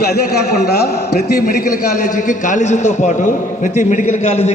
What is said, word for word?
అదే కాకుండా ప్రతి మెడికల్ కాలేజీకి కాలేజీతో పాటు ప్రతి మెడికల్ కాలేజీ